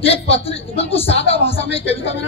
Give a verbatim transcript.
के पत्र, बिल्कुल सादा भाषा में कविता में